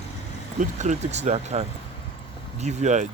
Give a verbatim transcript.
good critics that can give you ideas.